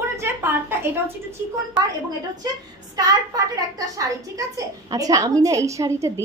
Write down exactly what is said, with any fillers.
যে পাটটা এটা হচ্ছে একটু চিকন পাড় এবং এটা হচ্ছে স্কার্ট পাটের একটা শাড়ি, ঠিক আছে? আচ্ছা আমি না এই শাড়িটা